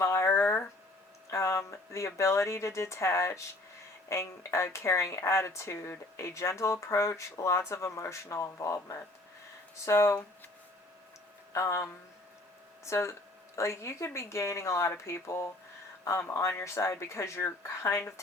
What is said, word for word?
admirer, um, the ability to detach, and a caring attitude, a gentle approach, lots of emotional involvement. So, um, so, like, you could be gaining a lot of people um, on your side because you're kind of